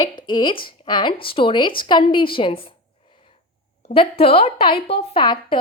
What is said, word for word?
age and storage conditions. The third type of factor